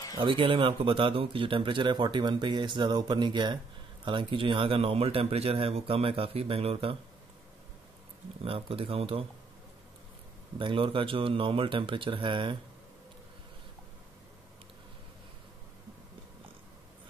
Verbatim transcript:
अभी के लिए मैं आपको बता दूं कि जो टेम्परेचर है इकतालीस पे ही है, इससे ज़्यादा ऊपर नहीं गया है। हालांकि जो यहाँ का नॉर्मल टेम्परेचर है वो कम है काफ़ी बेंगलोर का। मैं आपको दिखाऊं तो बेंगलोर का जो नॉर्मल टेम्परेचर है